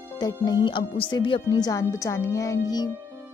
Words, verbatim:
that नहीं अब उसे भी अपनी जान बचानी है एंड ही